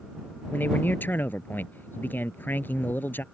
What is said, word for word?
When they were near turnover point, he began cranking the little job